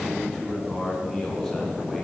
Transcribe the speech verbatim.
regard meals as a way